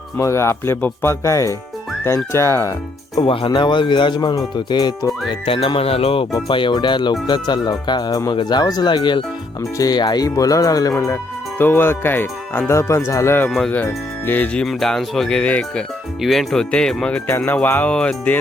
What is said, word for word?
मग आपले पप्पा काय त्यांच्या वाहनावर विराजमान होत होते. तो त्यांना म्हणालो, पप्पा एवढ्या लवकर चाललो का? मग जावंच लागेल, आमचे आई बोलावं लागले. म्हणलं तो काय अंधार पण झालं. मग लेझिम डान्स वगैरे एक इव्हेंट होते. मग त्यांना वाव देत